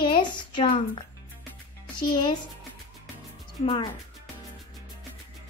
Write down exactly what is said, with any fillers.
She is strong. She is smart.